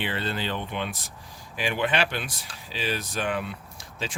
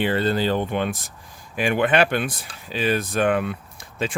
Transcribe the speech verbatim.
than the old ones. And what happens is um, they try